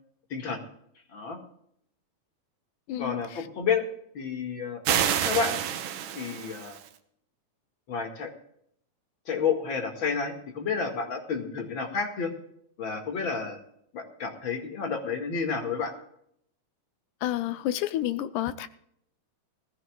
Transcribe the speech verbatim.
tinh thần. Đó. Còn, Ừm. à, không không biết thì, ờ, theo bạn thì, ờ, ngoài chạy chạy bộ hay là đạp xe ra ấy, thì không biết là bạn đã từng thử cái nào khác chưa? Và không biết là bạn cảm thấy những hoạt động đấy nó như thế nào đối với bạn? Ờ, hồi trước thì mình cũng có th